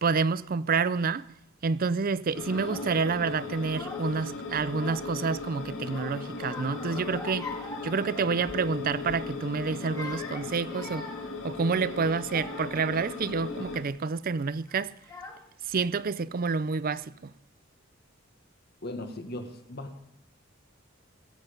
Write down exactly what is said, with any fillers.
podemos comprar una. Entonces, este, sí me gustaría, la verdad, tener unas, algunas cosas como que tecnológicas, ¿no? Entonces yo creo que, yo creo que te voy a preguntar para que tú me des algunos consejos o, o cómo le puedo hacer, porque la verdad es que yo como que de cosas tecnológicas siento que sé como lo muy básico. Bueno, sí, yo, va-